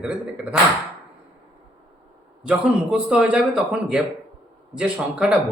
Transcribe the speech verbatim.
কেটে থাক। যখন মুখস্থ হয়ে যাবে তখন গ্যাপ যে সংখ্যাটা